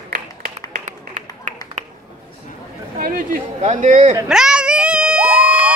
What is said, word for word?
Grandi! Bravi!